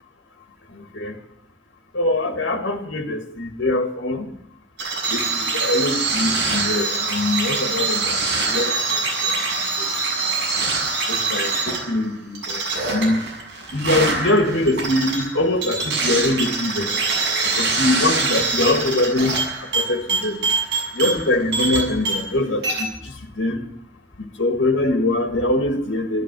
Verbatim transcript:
Okay. So okay, I'm I'm feeling this. They are fun. This is I always use the word. Um, what about them? I love just like taking it to um, usually there between the two, it's almost as if you are already listening them. Because you want it that you are also very affected to them. You also like the normal thing, just that you just with them, you talk wherever you are, they are always there. They